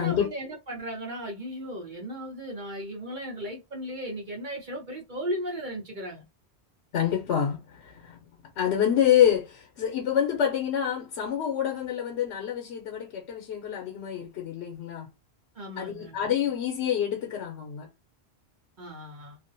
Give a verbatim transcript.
அப்புறம் வந்து என்ன பண்றாங்கன்னா, "ஐய்யய்யோ! என்ன ஆகுது? நான் இவங்கலாம் எனக்கு லைக் பண்ணலையே! இன்னைக்கு என்ன ஆயிடுச்சுனோ" பெரிய தோல்வி மாரி அத நெனச்சுக்கிறாங்க. கண்டிப்பா. அது வந்து ஸ் இப்ப வந்து பார்த்தீங்கன்னா, சமூக ஊடகங்கள்ல வந்து நல்ல விஷயத்த விட கெட்ட விஷயங்கள் அதிகமா இருக்குது இல்லைங்களா? அது ஆமாங்க. அதையும் ஈஸியா எடுத்துக்கிறாங்க அவங்க. ஆ, ஆ, ஆ.